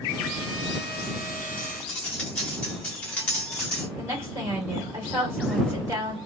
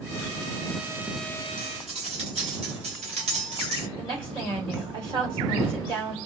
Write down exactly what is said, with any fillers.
The next thing I knew, I felt someone sit down